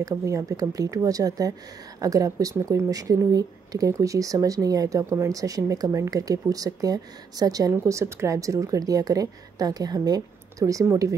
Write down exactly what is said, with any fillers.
का वो यहाँ पे कंप्लीट हुआ जाता है। अगर आपको इसमें कोई मुश्किल हुई, ठीक है, कोई चीज़ समझ नहीं आई तो आप कमेंट सेशन में कमेंट करके पूछ सकते हैं। साथ चैनल को सब्सक्राइब ज़रूर कर दिया करें ताकि हमें थोड़ी सी मोटिवेशन